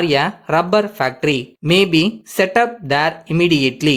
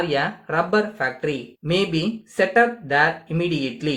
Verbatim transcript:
a rubber factory may be set up there immediately.